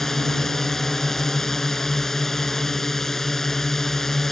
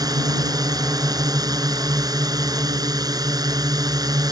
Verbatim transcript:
(no speech)